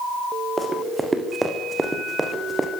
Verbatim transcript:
(no speech)